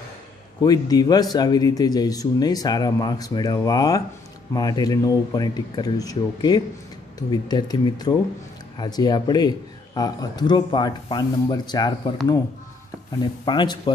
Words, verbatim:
કોઈ દિવસ આવી રીતે જઈશું નહીં સારા માર્ક્સ મેળવવા માટે, એટલે નો ઉપર ટિક કરેલું છે. ઓકે, તો વિદ્યાર્થી મિત્રો આજે આપણે આ અધૂરો પાઠ પાન નંબર ચાર પરનો અને પાંચ પર